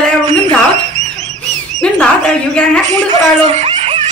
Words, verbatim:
leo luôn, nín thở nín thở theo Diệu Gan hát muốn đứt tay luôn.